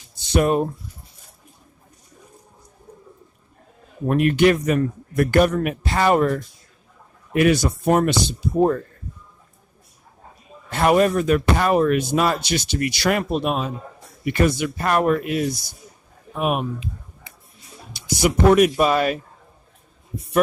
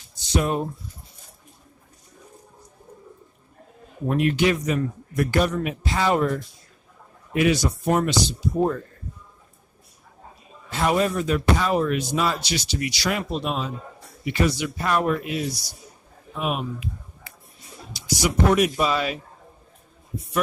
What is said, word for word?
So when you give them the government power, it is a form of support. However, their power is not just to be trampled on, because their power is um, supported by